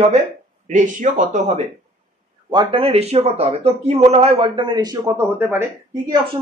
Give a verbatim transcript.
হবে রেশিও কত হবে, ওয়ার্ক ডানের রেশিও কত হবে। তো কি মনে হয় ওয়ার্ক ডানের রেশিও কত হতে পারে, কি কি অপশন